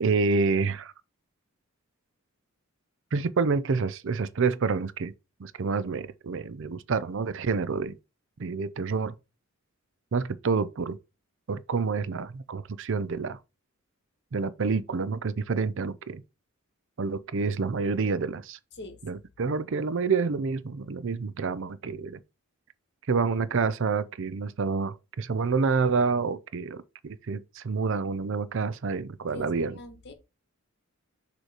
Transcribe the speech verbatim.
Eh, Principalmente esas, esas tres fueron las que, las que más me, me, me gustaron, ¿no? Del género de, de, de terror, más que todo por, por cómo es la, la construcción de la, de la película, ¿no? Que es diferente a lo que, a lo que es la mayoría de las, Sí, de las de terror, que la mayoría es lo mismo, ¿no? El mismo trama, que, que va a una casa que no estaba, que es abandonada, o que, o que se, se muda a una nueva casa en la cual sí, habían, exactamente.